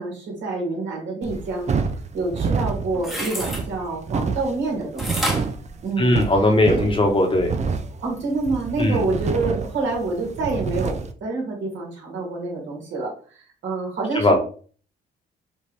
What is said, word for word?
呃，是在云南的丽江有吃到过一碗叫黄豆面的东西。嗯，嗯黄豆面有听说过，对。哦，真的吗？那个我觉嗯，得后来我就再也没有在任何地方尝到过那个东西了。嗯，好像是是吧？